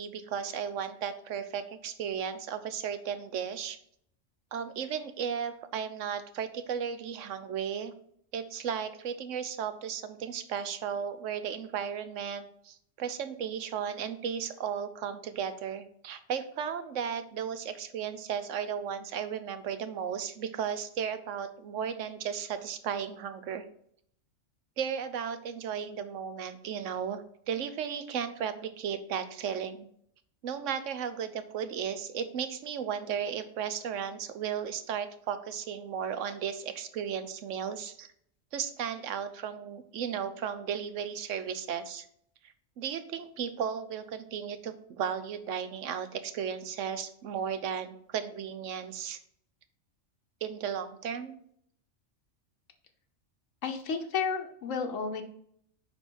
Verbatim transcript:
because I want that perfect experience of a certain dish. Um, even if I'm not particularly hungry, it's like treating yourself to something special where the environment, presentation, and taste all come together. I found that those experiences are the ones I remember the most because they're about more than just satisfying hunger. They're about enjoying the moment, you know. Delivery can't replicate that feeling. No matter how good the food is, it makes me wonder if restaurants will start focusing more on these experience meals to stand out from, you know, from delivery services. Do you think people will continue to value dining out experiences more than convenience in the long term? I think there will always